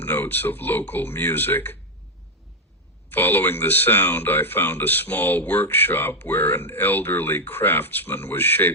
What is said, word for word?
notes of local music. Following the sound, I found a small workshop where an elderly craftsman was shaping